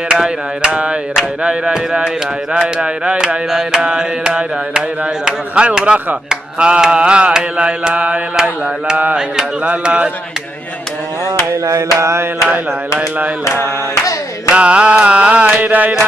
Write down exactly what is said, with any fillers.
חיים וברכה. היי ליי ליי ליי ליי ליי ליי ליי היי ליי ליי ליי ליי ליי ליי ליי ליי